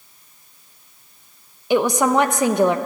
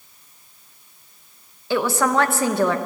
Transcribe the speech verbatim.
It was somewhat singular.